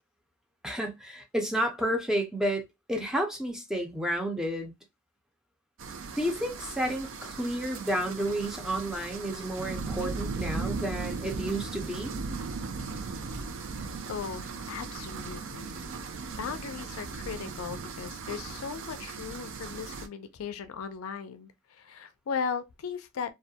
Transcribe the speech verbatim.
It's not perfect, but it helps me stay grounded. Do you think setting clear boundaries online is more important now than it used to be? Oh, absolutely. Boundaries are critical because there's so much room for miscommunication online. Well, things that